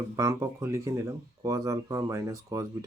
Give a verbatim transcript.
বাম পক্ষ লিখে নিলাম cos alpha minus cos beta